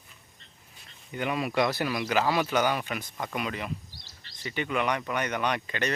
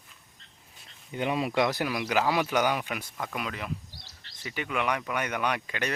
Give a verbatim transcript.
இதெல்லாம் முக்கால்வாசி நம்ம கிராமத்தில் தான் ஃப்ரெண்ட்ஸ் பார்க்க முடியும். சிட்டிக்குள்ளெலாம் இப்போலாம் இதெல்லாம் கிடையவே